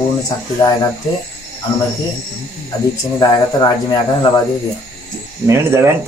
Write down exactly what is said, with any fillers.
पूर्ण शक्तिदायकत्वे अनुमति अधीक्षण दायकत्व राज्य में आकर लगा दिया गया।